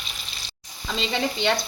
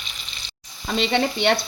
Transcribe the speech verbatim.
আমি এখানে পেঁয়াজ